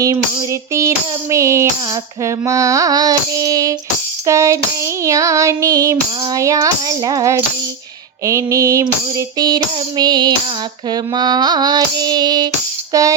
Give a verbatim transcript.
મૂર્તિ રમે આંખ મારે, કનૈયાની માયા લાગી એની મૂર્તિ રમે આંખ મારે.